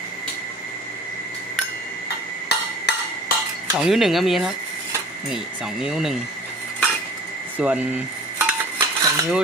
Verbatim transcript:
สองนิ้วหนึ่งก็มีนะครับนี่สองนิ้วหนึ่งส่วนสองนิ้ว